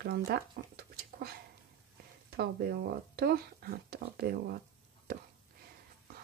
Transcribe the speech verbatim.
wygląda. O, tu uciekło. To było tu, a to było tu.